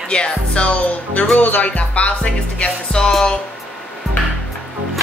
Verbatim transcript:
Yeah, so the rules are you got five seconds to guess the song.